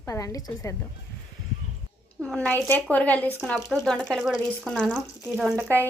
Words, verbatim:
పదండి చూసేద్దాం. మొన్న అయితే కూరగాయలు తీసుకున్నప్పుడు దొండకాయలు కూడా తీసుకున్నాను. ఈ దొండకాయ